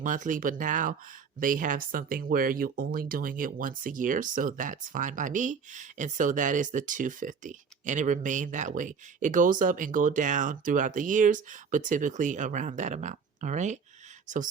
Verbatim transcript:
monthly, but now they have something where you're only doing it once a year. So that's fine by me. And so that is the two hundred fifty dollars. And it remained that way. It goes up and go down throughout the years, but typically around that amount. All right. So